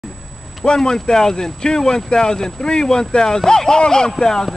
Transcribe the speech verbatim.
One one thousand, two one thousand, three one thousand, four one thousand.